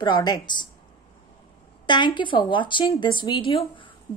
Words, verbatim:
products. Thank you for watching this video.